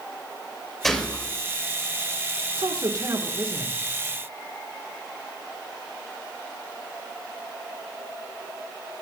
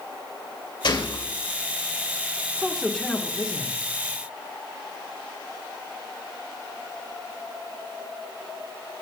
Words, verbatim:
It's also terrible, isn't it?